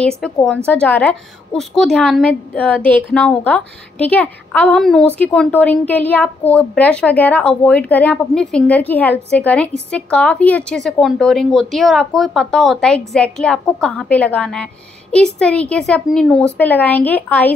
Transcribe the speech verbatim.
Face पे कौन सा जा रहा है उसको ध्यान में देखना होगा, ठीक है। अब हम नोज़ की कॉन्टोरिंग के लिए आप को ब्रश वगैरह अवॉइड करें, आप अपनी फिंगर की हेल्प से करें, इससे काफ़ी अच्छे से कॉन्टोरिंग होती है और आपको पता होता है एग्जैक्टली आपको कहाँ पे लगाना है। इस तरीके से अपनी नोज़ पे लगाएंगे। आई